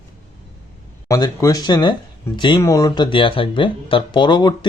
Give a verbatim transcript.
আমাদের কোয়েশ্চেনে যেই মৌলটা দেয়া থাকবে তার পরবর্তী